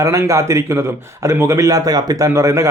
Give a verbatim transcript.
മരണം കാത്തിരിക്കുന്നതും അത് മുഖമില്ലാത്ത കപ്പിത്താൻ എന്ന് പറയുന്ന